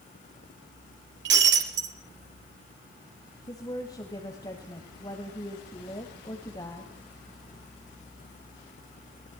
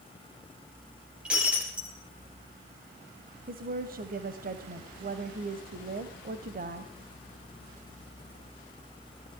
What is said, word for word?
His word shall give us judgment, whether he is to live or to die.